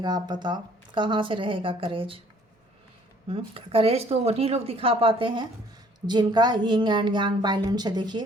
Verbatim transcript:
आप बताओ कहाँ से रहेगा करेज? करेज तो वही लोग दिखा पाते हैं जिनका यिंग एंड यांग बैलेंस है। देखिए